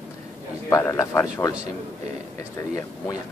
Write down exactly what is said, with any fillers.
Y para la Far Solsim, eh, este día es muy especial.